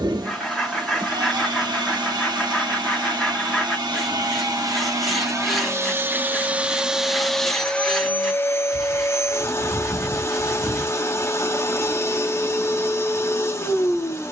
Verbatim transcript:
(no speech)